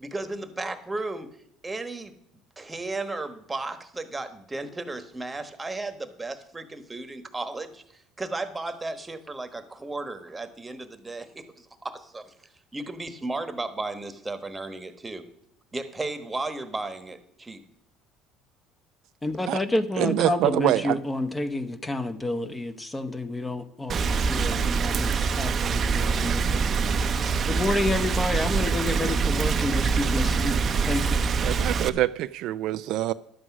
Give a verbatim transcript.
Because in the back room, any can or box that got dented or smashed, I had the best freaking food in college because I bought that shit for like a quarter at the end of the day. It was awesome. You can be smart about buying this stuff and earning it too. Get paid while you're buying it cheap. And Beth, I just want to compliment way, you I, on taking accountability. It's something we don't often do. Good morning, everybody. I'm going to go get ready for work and just keep listening. Thank you. I thought that picture was... Uh...